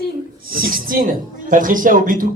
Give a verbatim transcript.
sixteen. Patricia oublie tout.